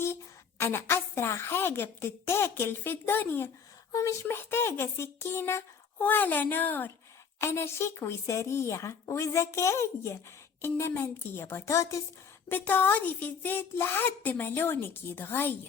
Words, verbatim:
أنا أسرع حاجة بتتاكل في الدنيا، ومش محتاجة سكينة ولا نار. أنا شكوي سريعة وذكية، إنما انتي يا بطاطس بتقعدي في الزيت لحد ما لونك يتغير.